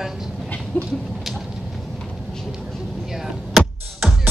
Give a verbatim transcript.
Yeah.